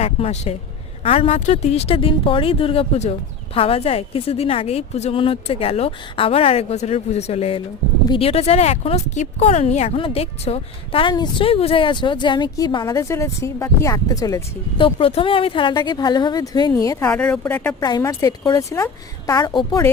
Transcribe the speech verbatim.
এক মাসে। আর মাত্র তিরিশটা দিন পরেই দুর্গাপুজো। ভাবা যায়, কিছুদিন আগেই পুজো মনে হচ্ছে গেল, আবার আরেক বছরের পুজো চলে এলো। ভিডিওটা যারা এখনও স্কিপ করোনি, এখনও দেখছো, তারা নিশ্চয়ই বুঝে গেছো যে আমি কি বানাতে চলেছি বা কি আঁকতে চলেছি। তো প্রথমে আমি থালাটাকে ভালোভাবে ধুয়ে নিয়ে থালাটার ওপরে একটা প্রাইমার সেট করেছিলাম, তার ওপরে